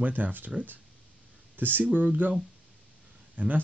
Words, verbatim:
went after it to see where it would go, and after